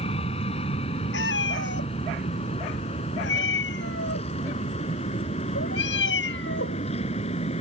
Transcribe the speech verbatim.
(no speech)